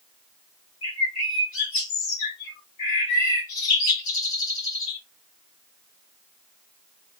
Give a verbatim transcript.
(no speech)